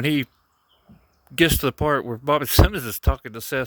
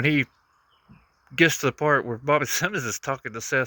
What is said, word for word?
he gets to the part where Bobby Simmons is talking to Seth